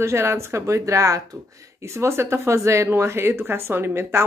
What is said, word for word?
gerados carboidrato. E se você está fazendo uma reeducação alimentar,